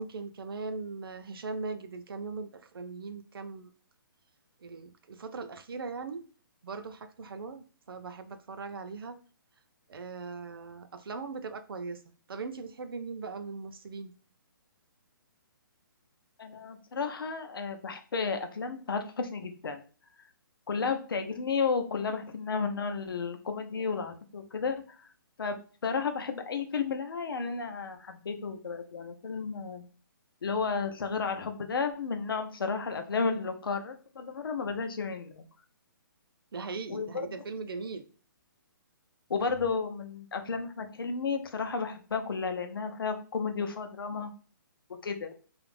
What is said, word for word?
ممكن كمان هشام ماجد الكام يوم الاخرانيين، كام الفترة الأخيرة يعني برضو حاجته حلوة فبحب اتفرج عليها. آه، افلامهم بتبقى كويسة. طب انتي بتحبي مين بقى من الممثلين؟ انا بصراحه آه، بحب افلام سعاد حسني جدا، كلها بتعجبني وكلها بحس انها من نوع الكوميدي والعاطفي وكده. فبصراحه بحب اي فيلم لها، يعني انا حبيته دلوقتي. يعني فيلم اللي هو صغير على الحب ده من نوع بصراحه الافلام اللي لو قررت كل مره ما بزهقش منه. ده حقيقي، ده حقيقي، ده وبرضه فيلم جميل. وبرضه من افلام احمد حلمي بصراحه بحبها كلها لانها فيها كوميدي وفيها دراما وكده.